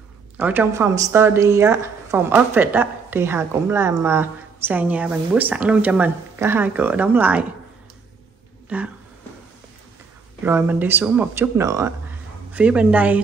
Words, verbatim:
Ở trong phòng study á, phòng office á, thì Hà cũng làm uh, sàn nhà bằng wood sẵn luôn cho mình. Có hai cửa đóng lại. Đó. Rồi mình đi xuống một chút nữa. Phía bên đây